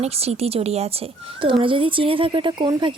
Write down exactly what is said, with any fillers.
অনেক স্মৃতি জড়িয়ে আছে। তোমরা যদি চিনে থাকো এটা কোন পাখি